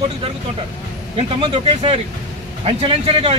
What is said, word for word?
కోర్టుకు జరుగుతుంటారు. ఎంతమంది ఒకేసారి అంచెలంచెలుగా